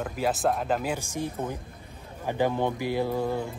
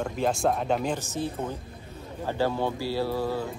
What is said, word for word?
Luar biasa, ada Mercy, ada mobil